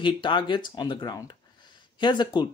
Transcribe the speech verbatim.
hit targets on the ground. Here's a cool